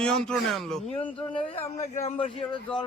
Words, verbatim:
নিয়ন্ত্রণে আনলো নিয়ন্ত্রণে আমরা গ্রামবাসী জল